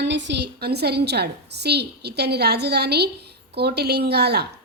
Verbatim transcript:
అనుసరించాడు. C. ఇతని రాజధాని కోటిలింగాల.